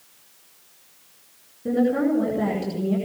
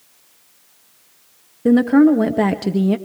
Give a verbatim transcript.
Then the colonel went back to the